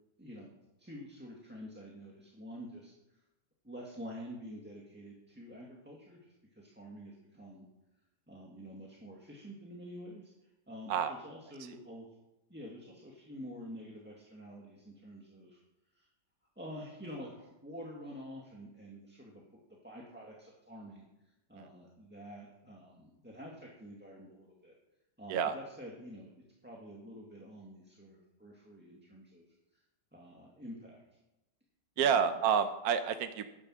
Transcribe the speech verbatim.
you know, two sort of trends I'd noticed. One, just less land being dedicated to agriculture just because farming has become, um, you know, much more efficient in many ways. Um, but Ah, there's I also see. a, yeah, there's also a few more negative externalities in terms of, uh, you know, like water runoff and and sort of the b- the byproducts of farming uh, that um, that have affected the environment a little bit. Um, but Yeah. that said, you know, it's probably a little bit on the sort of periphery in terms of uh, impact. Yeah, Um, um, I I think you